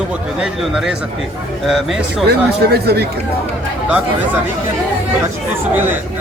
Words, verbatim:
Subotu i nedjelju narezati e, meso. Krenuli ste već za vikend. Tako, već za vikend. Znači tu su bili